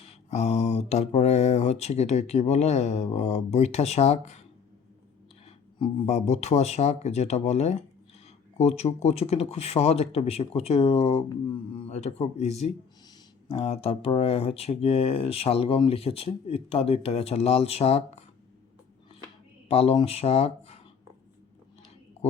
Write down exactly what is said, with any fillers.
তারপরে হচ্ছে এটা কী বলে বৈঠা শাক বা বথুয়া শাক যেটা বলে, কচু। কচু কিন্তু খুব সহজ একটা বিষয়, কচু এটা খুব ইজি। তারপরে হচ্ছে গিয়ে শালগম লিখেছি, ইত্যাদি ইত্যাদি। আচ্ছা, লাল শাক, পালং শাক,